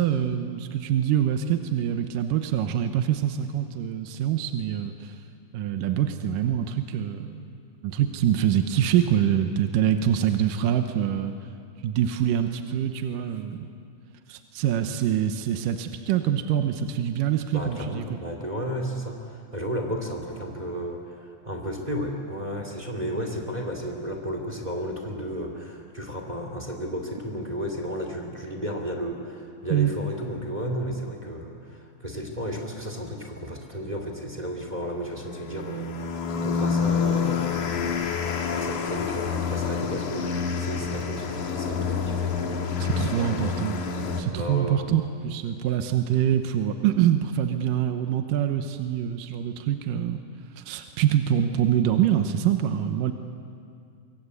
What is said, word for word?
Euh, ce que tu me dis au basket, mais avec la boxe, alors j'en ai pas fait cent cinquante euh, séances, mais euh, euh, la boxe c'était vraiment un truc, euh, un truc qui me faisait kiffer, quoi. T'allais avec ton sac de frappe, euh, tu te défoulais un petit peu, tu vois. euh. Ça, c'est c'est- c'est atypique hein, comme sport, mais ça te fait du bien à l'esprit, Bah, comme tu dis, clairement. quoi. Ouais, ben ouais, ouais, c'est ça. Bah, j'avoue, la boxe, c'est un truc un peu, un peu spé, ouais. Ouais, ouais, c'est sûr, mais ouais, c'est pareil, bah, c'est, là, pour le coup, c'est vraiment le truc de, euh, tu frappes un, un sac de boxe et tout, donc euh, ouais, c'est vraiment là, tu, tu libères via le, via l'effort et tout, donc euh, ouais, non, mais c'est vrai que, que c'est le sport, et je pense que ça, c'est un truc qu'il faut qu'on fasse toute notre vie, en fait, c'est c'est là où il faut avoir la motivation de se dire, euh, qu'on fasse ça, qu'on fasse ça toute notre vie, qu'on fasse ça avec quoi, c'est c'est la continuité, c'est un truc qui fait. C'est trop important. C'est Bah trop ouais, important. En plus, euh, pour la santé, pour, pour faire du bien au mental aussi, euh, ce genre de trucs. euh. Puis puis pour, pour mieux dormir, hein, c'est simple, hein. Moi,